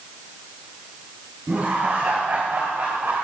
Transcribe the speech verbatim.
(no speech)